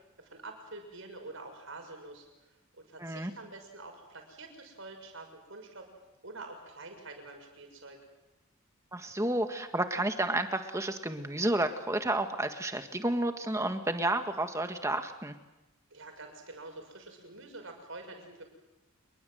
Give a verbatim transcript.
von Apfel, Birne oder auch Haselnuss. Und verzichte Mhm. am besten auch auf lackiertes Holz, scharfen Kunststoff oder auch Kleinteile beim Spielzeug. Ach so, aber kann ich dann einfach frisches Gemüse oder Kräuter auch als Beschäftigung nutzen? Und wenn ja, worauf sollte ich da achten? Ja, ganz genau, so frisches Gemüse oder Kräuter, die sind